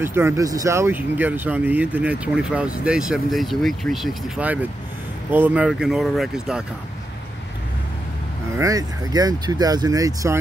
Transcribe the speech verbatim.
During business hours, you can get us on the internet twenty-four hours a day, seven days a week, three sixty-five at all american auto records dot com. All right, again, two thousand eight sign.